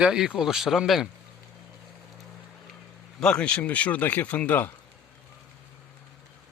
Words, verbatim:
İlk oluşturan benim. Bakın şimdi şuradaki fındığa.